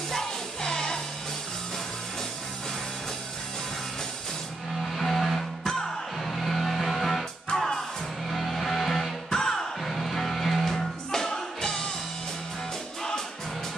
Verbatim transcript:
Second pass.